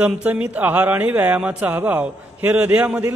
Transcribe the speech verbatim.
चमचमीत आहार आणि व्यायामाचा अभाव हे हृदयामधील